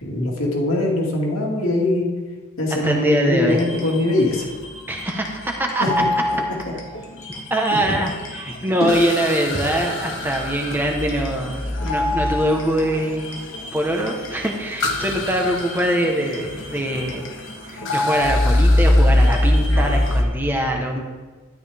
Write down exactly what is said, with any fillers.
Los fui a tu cumpleaños, nos saludamos y ahí ya se hasta el día de hoy. Por mi belleza. No, yo la verdad, hasta bien grande no, no, no tuve pues, pololo. Solo estaba preocupada de, de, de, de jugar a la bolita, de jugar a la pinza, a la escondida, a los